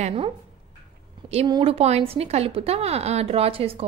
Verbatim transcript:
ఈ మూడు పాయింట్స్ని కలుపుతా డ్రా చేసుకోవాలి.